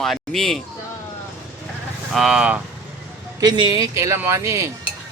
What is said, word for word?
Ani. Ah. Kini, kailan mo ani?